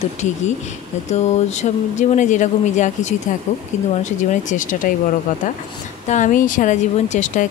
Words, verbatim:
তো ঠিকই তো সব জীবনে যেরকমই যা কিছুই থাকুক কিন্তু মানুষের জীবনের চেষ্টাটাই বড় কথা তা আমি সারা জীবন চেষ্টা